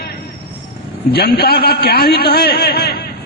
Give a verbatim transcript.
जनता का क्या हित है?